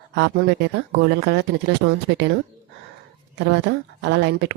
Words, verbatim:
Half moon పెట్టాక golden colour చిన్న చిన్న స్టోన్స్ పెట్టాను. తర్వాత అలా లైన్ పెట్టు